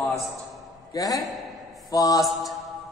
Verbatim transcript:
Fast क्या है? Fast.